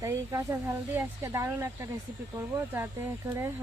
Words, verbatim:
তাই এই কাঁচা ঝাল দিয়ে আজকে দারুণ একটা রেসিপি করব, যাতে করে